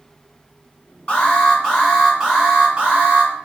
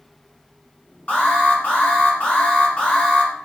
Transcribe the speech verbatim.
(no speech)